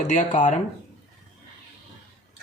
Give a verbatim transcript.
కొద్దిగా కారం,